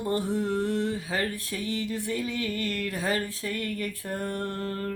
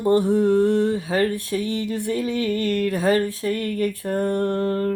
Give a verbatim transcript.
Mahı, her şey düzelir, her şey geçer.